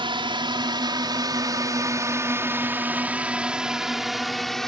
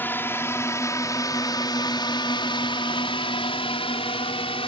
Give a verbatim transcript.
(no speech)